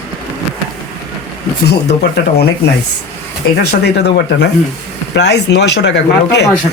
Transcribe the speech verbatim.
দোপাট্টাটা অনেক নাইস, এটার সাথে এটা দোপাট্টা না, প্রাইস নয়শো টাকা করে। ওকে